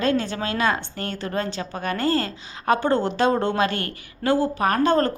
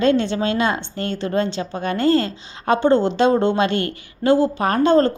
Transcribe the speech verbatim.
నిజమైన స్నేహితుడు అని చెప్పగానే అప్పుడు ఉద్ధవుడు, మరి నువ్వు పాండవులకు